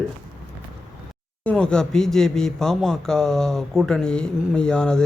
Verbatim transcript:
திமுக, BJP, PMK கூட்டணியானது